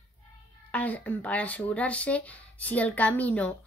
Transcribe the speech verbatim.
para asegurarse si el camino